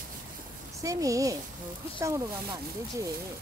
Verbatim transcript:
쌤이 그 흙상으로 가면 안 되지.